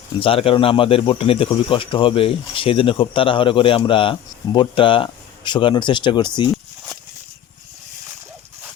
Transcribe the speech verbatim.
যার কারণে আমাদের বোটটা নিতে খুবই কষ্ট হবে। সেই জন্য খুব তাড়াহুড়ো করে আমরা বোটটা শুকানোর চেষ্টা করছি।